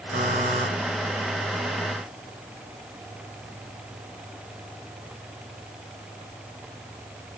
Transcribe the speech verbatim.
(no speech)